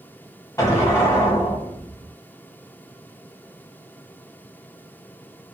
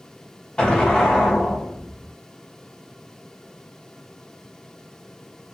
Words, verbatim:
(no speech)